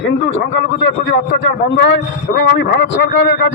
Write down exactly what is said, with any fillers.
হিন্দু সংখ্যালঘুদের প্রতি অত্যাচার বন্ধ হয় এবং আমি ভারত সরকারের কাছে